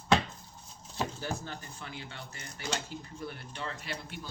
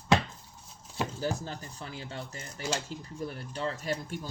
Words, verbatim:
There's nothing funny about that. They like keeping people in the dark, having people